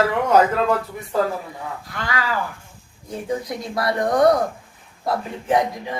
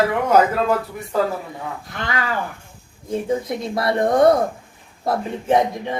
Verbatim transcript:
హైదరాబాద్ చూపిస్తాను ఏదో సినిమాలో పబ్లిక్ గార్డెన్